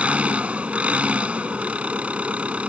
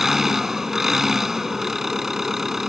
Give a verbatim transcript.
(no speech)